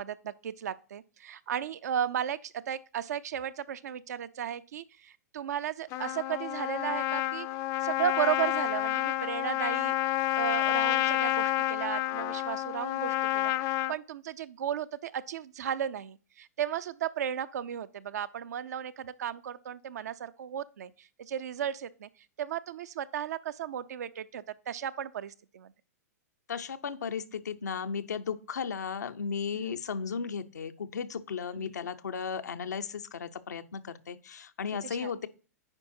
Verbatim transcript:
मदत नक्कीच लागते. आणि अ, मला एक आता एक असा एक शेवटचा प्रश्न विचारायचा आहे, की तुम्हाला जर असं कधी झालेलं आहे का, की सगळं बरोबर झालं म्हणजे मी प्रेरणादायी अ, राहून सगळ्या गोष्टी केल्या, आत्मविश्वासू राहून गोष्टी केल्या, पण तुमचं जे गोल होतं ते अचीव्ह झालं नाही. तेव्हा सुद्धा प्रेरणा कमी होते बघा. आपण मन लावून एखादं काम करतो आणि ते मनासारखं होत नाही, त्याचे रिझल्ट्स येत नाही. तेव्हा तुम्ही स्वतःला कसं मोटिव्हेटेड ठेवतात तशा पण परिस्थितीमध्ये? तशा पण परिस्थितीत ना, मी त्या दुःखाला मी समजून घेते. कुठे चुकलं मी त्याला थोडं एनालिसिस करायचा प्रयत्न करते आणि किती असंही छान. होते